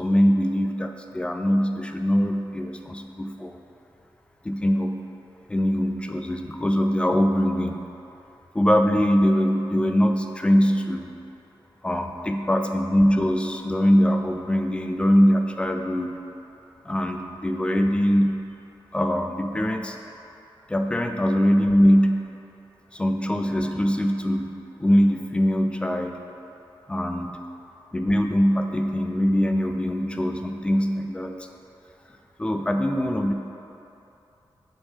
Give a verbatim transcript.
Some men believe that they are not, they should not be responsible for taking up any home chores is because of their upbringing. Probably they were they were not trained to um, take part in home chores during their upbringing, during their childhood, and they've already uh, the parents their parent has already made some chores exclusive to only the female child, and the male don't partake in maybe any of the home chores and things like that. So I think one of the